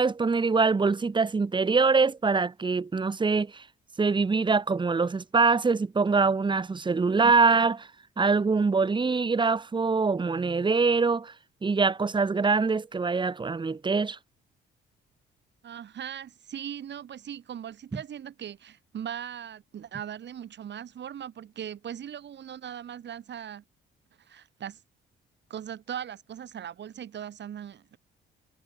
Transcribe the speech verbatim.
Puedes poner igual bolsitas interiores para que, no sé, se divida como los espacios y ponga una su celular, algún bolígrafo o monedero y ya cosas grandes que vaya a meter. Ajá, sí, no, pues sí, con bolsitas siento que va a darle mucho más forma, porque pues sí, luego uno nada más lanza las cosas, todas las cosas a la bolsa y todas andan